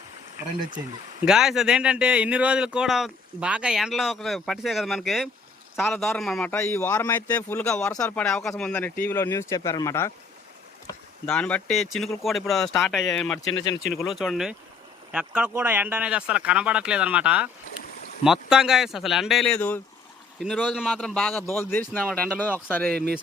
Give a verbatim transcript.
రండి వచ్చేయండి గాయస్. అదేంటంటే ఇన్ని రోజులు కూడా బాగా ఎండలో ఒక పట్టిసే కదా మనకి చాలా దూరం అనమాట. ఈ వారం అయితే ఫుల్గా వర్షాలు పడే అవకాశం ఉందని టీవీలో న్యూస్ చెప్పారనమాట. దాన్ని బట్టి చినుకులు కూడా ఇప్పుడు స్టార్ట్ అయ్యాయి అనమాట, చిన్న చిన్న చినుకులు. చూడండి ఎక్కడ కూడా ఎండ అనేది అసలు కనబడట్లేదు అనమాట మొత్తం గాయస్, అసలు ఎండే లేదు. ఇన్ని రోజులు మాత్రం బాగా దోలు తీర్చింది అనమాట ఎండలు. ఒకసారి మీ